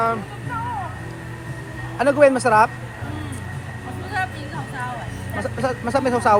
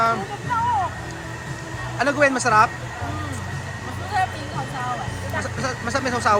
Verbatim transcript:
Um, ano gawin? Masarap? Mm. Masarap yung sausawan. Mas, mas, masarap yung sausawan.